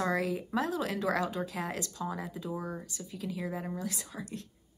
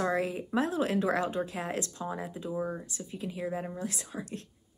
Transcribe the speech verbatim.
Sorry, my little indoor outdoor cat is pawing at the door, so if you can hear that, I'm really sorry.